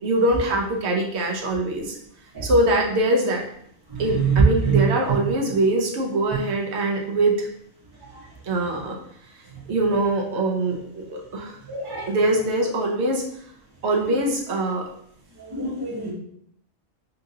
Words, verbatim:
you don't have to carry cash always. So that there's that. If- I mean, there are always ways to go ahead and with uh, you know um, there's there's always always uh,